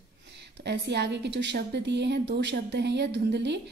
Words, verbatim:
तो ऐसे आगे के जो शब्द दिए हैं, दो शब्द हैं ये, धुंधली